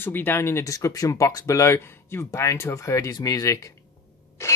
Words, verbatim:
will be down in the description box below. You're bound to have heard his music.